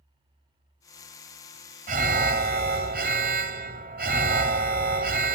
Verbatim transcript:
(no speech)